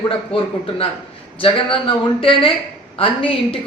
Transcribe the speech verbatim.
కూడా కోరుకుంటున్నాను. జగనన్న ఉంటేనే అన్ని ఇంటికి